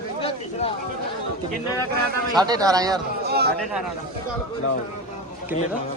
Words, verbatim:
ਕਿੰਨੇ ਦਾ ਕਰਾਤਾ ਬਾਈ? ਸਾਢੇ ਅਠਾਰਾਂ ਹਜ਼ਾਰ ਦਾ। ਸਾਢੇ ਅਠਾਰਾਂ ਦਾ। ਲਓ ਕਿੰਨੇ ਦਾ?